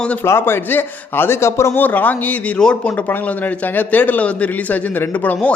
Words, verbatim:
வந்து ஃப்ளாப் ஆயிடுச்சு. அதுக்கப்புறமும் ராங்கி, தி ரோட் போன்ற படங்கள் வந்து நடிச்சாங்க. தியேட்டரில் வந்து ரிலீஸ் ஆச்சு இந்த ரெண்டு படமும்.